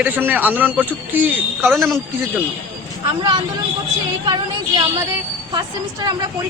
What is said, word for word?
এটার সামনে আন্দোলন করছো কি কারণে এবং কিসের জন্য? আমরা আন্দোলন করছি এই কারণেই যে আমাদের ফার্স্ট সেমিস্টার আমরা